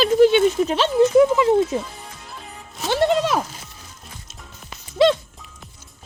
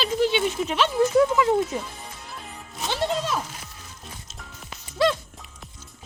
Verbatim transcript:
কিছু কিছু কিছু বাবা মুখে কথা বলছো বন্ধ করে দাও